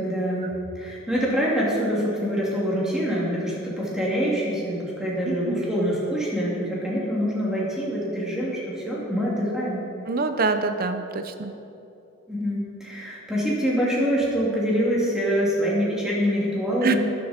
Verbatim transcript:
Да. Ну, это правильно. Отсюда, собственно говоря, слово "рутина". Это что-то повторяющееся, пускай даже условно скучное. То есть организму нужно войти в этот режим, что всё, мы отдыхаем. Ну да-да-да, точно. Мгм. Спасибо тебе большое, что поделилась, э, своими вечерними ритуалами.